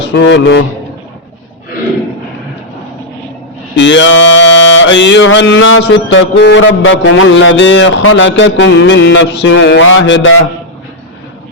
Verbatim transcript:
ورسوله يا أيها الناس اتقوا ربكم الذي خلقكم من نفس واحدة